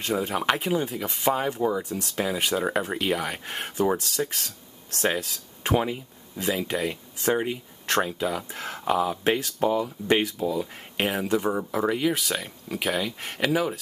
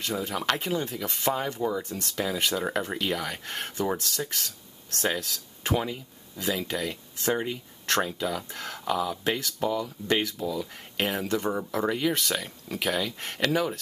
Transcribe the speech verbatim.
Another time. I can only think of five words in Spanish that are ever E I. The words six, seis, twenty, veinte, thirty, treinta, uh, baseball, baseball, and the verb reírse, okay? And notice,